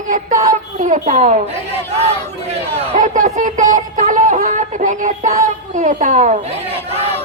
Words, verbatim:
ভেঙে দাও পুড়িয়ে দাও, এই দোষীদের কালো হাত ভেঙে দাও পুড়িয়ে দাও।